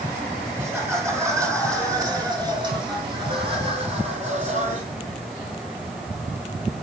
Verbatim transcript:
(no speech)